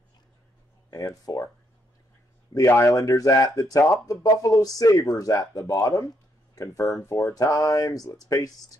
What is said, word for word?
and four. The Islanders at the top, the Buffalo Sabres at the bottom. Confirmed four times. Let's paste.